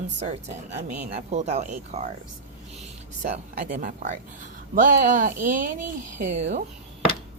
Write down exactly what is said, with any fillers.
uncertain. I mean, I pulled out eight cards. So, I did my part. But, uh, anywho,